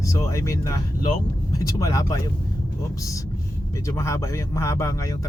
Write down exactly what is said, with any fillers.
So I mean uh, long, medyo malaba yung oops. Medyo mahaba yung mahaba nga yung